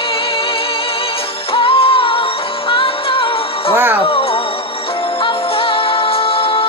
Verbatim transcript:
Wow.